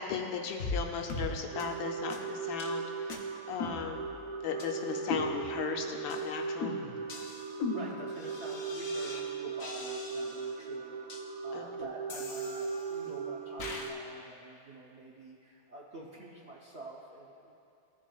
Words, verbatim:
thing that you feel most nervous about that's not going to sound um, that, that's going to sound rehearsed and not natural? Right, that's gonna sound rehearsed, robotic, not really true. Uh, Okay. that I might not know what I'm talking about, and you know maybe uh, confuse myself and